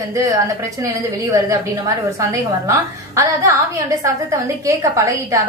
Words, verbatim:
வந்து அந்த பிரச்சனையில இருந்து வெளியே வருது அப்படின்ற மாதிரி ஒரு சந்தேகம் வரலாம். அதாவது ஆவியானுடைய சத்தத்தை வந்து கேட்க பழகிட்டாங்க